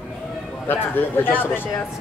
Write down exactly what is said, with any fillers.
Grazie, yeah, without the desk.